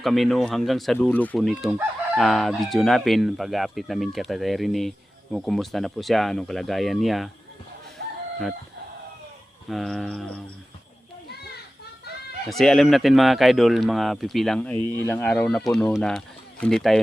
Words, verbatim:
kami no hanggang sa dulo po nitong uh, video natin. Pag-update namin kay Tatay Rene kung kumusta na po siya, anong kalagayan niya. At uh, kasi alam natin mga kaidol, mga pipilang ay ilang araw na po no na hindi tayo